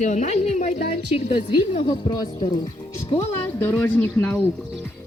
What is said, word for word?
Національний майданчик дозвільного простору. Школа дорожніх наук.